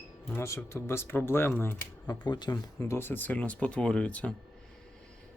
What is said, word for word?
Начебто безпроблемний, а потім досить сильно спотворюється.